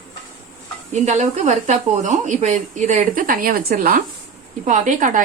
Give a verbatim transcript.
இந்த அளவுக்கு வறுத்தா போதும். இப்ப இதை எடுத்து தனியா வச்சிடலாம். இப்போ அதே கடாய்